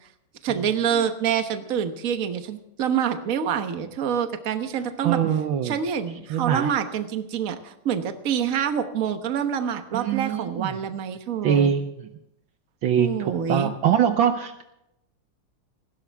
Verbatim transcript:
ฉันได้เลิกแน่ฉันตื่นเที่ยงอย่างเงี้ยฉันละหมาดไม่ไหวอะเธอกับการที่ฉันจะต้อเงแบบฉันออเห็นเขาใช่ไหมละหมาดกันจริงๆอ่ะเหมือนจะตีห้าหกโมงก็เริ่มละหมาดรอือบแรกของวันแล้วมไหมเธอจริงจริโอ้งถูกต้ยองอ๋อแล้วก็